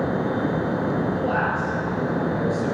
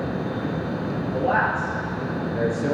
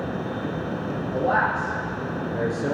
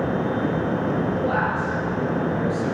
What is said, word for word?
Relax.